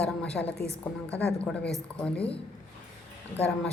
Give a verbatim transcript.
గరం మసాలా తీసుకున్నాం కదా, అది కూడా వేసుకోవాలి. గరం మసాలా